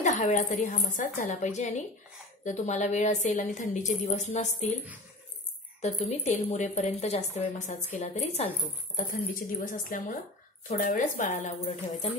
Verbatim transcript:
दहा वेळा तरी हा मसाज झाला पाहिजे। आणि जर तुम्हाला वेळ असेल आणि थंडीचे दिवस नसतील तर तुम्ही तेल मुरेपर्यंत जास्त वेळ मसाज केला तरी चालतो। आता थंडीचे दिवस असल्यामुळे थोडा वेळच बाळाला उघडं ठेवायचं।